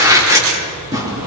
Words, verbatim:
(no speech)